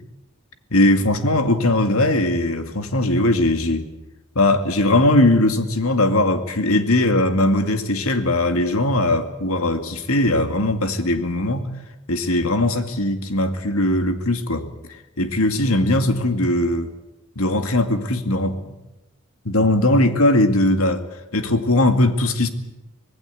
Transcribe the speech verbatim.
Et franchement, aucun regret. Et euh, franchement, j'ai ouais, j'ai j'ai bah, j'ai vraiment eu le sentiment d'avoir pu aider euh, ma modeste échelle bah, les gens à pouvoir euh, kiffer et à vraiment passer des bons moments. Et c'est vraiment ça qui, qui m'a plu le, le plus, quoi. Et puis aussi, j'aime bien ce truc de, de rentrer un peu plus dans, dans, dans l'école et de, d'a- d'être au courant un peu de tout ce qui se